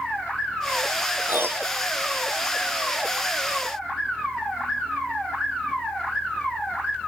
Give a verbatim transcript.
(no speech)